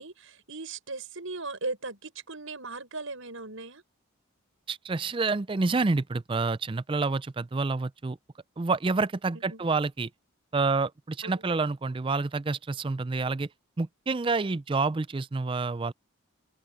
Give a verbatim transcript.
ఈ స్ట్రెస్‌ని ఓ ఎ తగ్గించుకునే మార్గాలేమైనా ఉన్నాయా? స్ట్రెస్ అంటే నిజమేనండి. ఇప్పుడు ప చిన్న పిల్లలవ్వచ్చు, పెద్దవాళ్ళవ్వచ్చు. ఒక వ ఎవరికి తగ్గట్టు హ్మ్. వాళ్ళకి ఆహ్, ఇప్పుడు చిన్న అవును. పిల్లలనుకోండి వాళ్ళకి తగ్గ స్ట్రెస్ ఉంటుంది. అలాగే ముఖ్యంగా ఈ జాబులు చేసిన వా వాళ్ళు